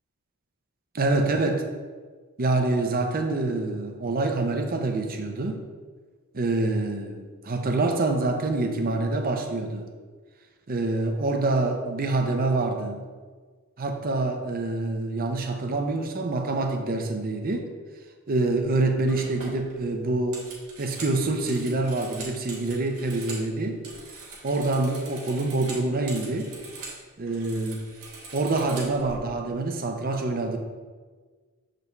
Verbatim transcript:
Evet, evet. Yani zaten e, olay Amerika'da geçiyordu. E, Hatırlarsan zaten yetimhanede başlıyordu. E, orada bir hademe vardı. Hatta e, yanlış hatırlamıyorsam matematik dersindeydi. E, öğretmeni işte gidip e, bu eski usul silgiler vardı. Gidip silgileri temizledi. Oradan okulun bodrumuna indi. E, Orada hademe vardı. Hademenin satranç oynadı.